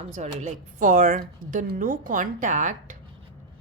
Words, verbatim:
I'm sorry, like for the no contact,